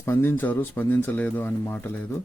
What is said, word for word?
స్పందించారు, స్పందించలేదు అని మాట లేదు.